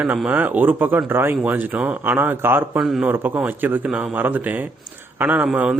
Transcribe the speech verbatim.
நம்ம ஒரு பக்கம் டிராயிங் வரைஞ்சிட்டோம், ஆனால் கார்பன் இன்னொரு பக்கம் வைக்கிறதுக்கு நான் மறந்துட்டேன். ஆனால் நம்ம வந்து